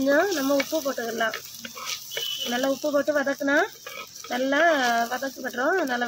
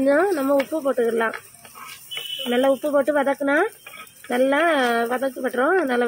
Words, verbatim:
நம்ம உப்பு போட்டுக்கலாம். நல்லா உப்பு போட்டு வதக்குனா நல்லா வதக்கு பட்டுரும். நல்லா